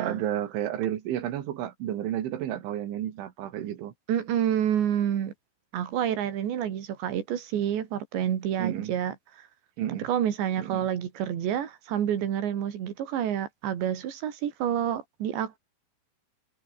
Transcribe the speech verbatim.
Ada kayak rilis iya kadang suka dengerin aja tapi nggak tahu yang nyanyi siapa, kayak gitu. Mhm. Aku akhir-akhir ini lagi suka itu sih, four Twenty aja. Mhm. Tapi Mhm. kalau misalnya kalau Mhm. lagi kerja, sambil dengerin musik gitu kayak agak susah sih kalau di ak